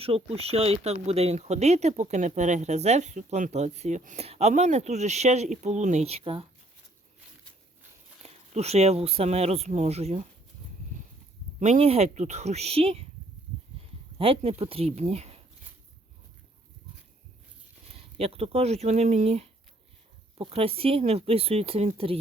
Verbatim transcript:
куща, і так буде він ходити, поки не перегризе всю плантацію. А в мене тут же ще ж і полуничка. Ту, що я вусами розмножую. Мені геть тут хрущі, геть не потрібні. Як то кажуть, вони мені по красі не вписуються в інтер'єр.